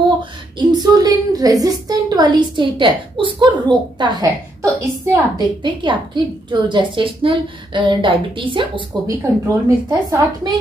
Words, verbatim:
वो insulin resistant वाली state है उसको रोकता है। तो इससे आप देखते हैं कि आपकी जो जेस्टेशनल डायबिटीज है उसको भी कंट्रोल मिलता है। साथ में